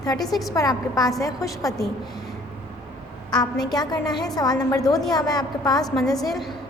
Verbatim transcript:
Thirty six पर आपके पास है खुशखती। आपने क्या करना है, सवाल नंबर दो दिया हुआ है आपके पास, मनजिल